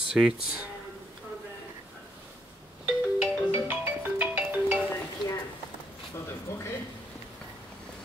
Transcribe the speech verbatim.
seats.